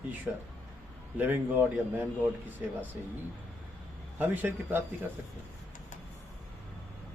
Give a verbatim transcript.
ईश्वर, living God या man God की सेवा से ही हम ईश्वर की प्राप्ति कर सकते हैं।